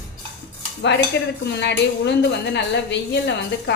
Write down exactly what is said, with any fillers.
வறுக்கிறதுக்கு முன்னாடி உளுந்து வந்து நல்லா வெயிலில் வந்து